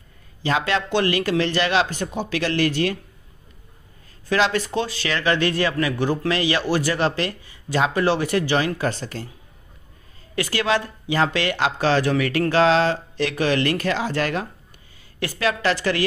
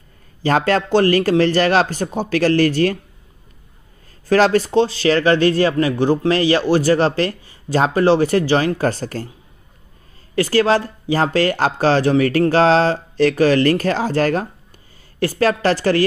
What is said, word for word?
यहाँ पे आपको लिंक मिल जाएगा, आप इसे कॉपी कर लीजिए। फिर आप इसको शेयर कर दीजिए अपने ग्रुप में या उस जगह पे जहाँ पे लोग इसे ज्वाइन कर सकें। इसके बाद यहाँ पे आपका जो मीटिंग का एक लिंक है आ जाएगा, इस पर आप टच करिए।